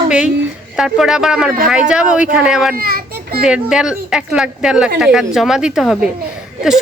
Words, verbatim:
পেই। তারপরে আবার আমার ভাই যাবে ওইখানে আবার দেড় দেড় এক লাখ দেড় লাখ টাকা জমা দিতে হবে। তো